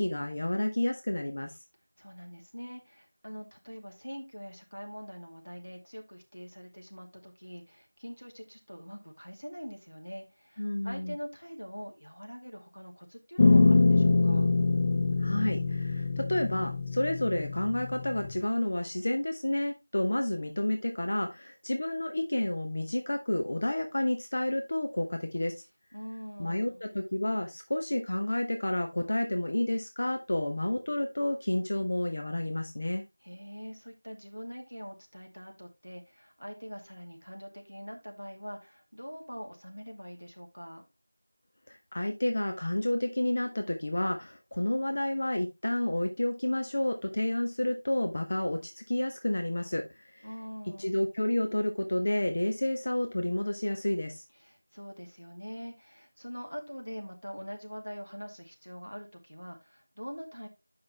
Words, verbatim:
が和らぎやすくなります。そうなんですね。あの例えば選挙や社会問題の話題で強く否定されてしまった時、緊張してちょっとうまく返せないんですよね。う相手ん。の態度を和らげる他のコツっていうのはあるんでしょうか？はい。例えば、それぞれ考え方が違うのは自然ですね、とまず認めてから、自分の意見を短く穏やかに伝えると効果的です。う迷っーん。た時は、少し考えてから答えてもいいですかと間を取ると緊張も和らぎますね。へえ、そういった自分の意見を伝えた後って、相手がさらに感情的になった場合は、どう場を収めればいいでしょうか？相手が感情的になった時は、この話題は一旦置いておきましょうと提案すると場が落ち着きやすくなります。うーん。一度距離を取ることで冷静さを取り戻しやすいです。そうですよね。その後でまた同じ話題を話す必要があるときは、どんなタイ